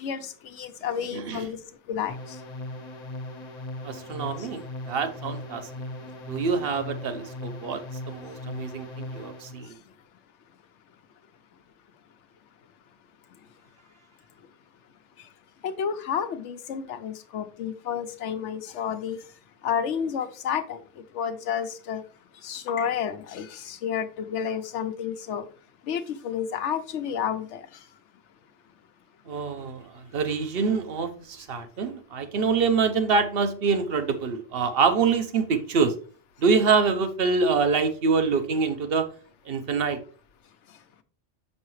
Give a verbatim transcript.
years years away from the city lights. Astronomy? That sounds fascinating. Do you have a telescope? What's the most amazing thing you have seen? I do have a decent telescope. The first time I saw the uh, rings of Saturn, it was just uh, surreal. It's hard to believe something so beautiful is actually out there. Oh, the region of Saturn? I can only imagine that must be incredible. Uh, I've only seen pictures. Do you have ever felt uh, like you are looking into the infinite?